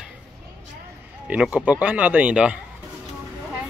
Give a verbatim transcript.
E não comprou quase nada ainda, ó.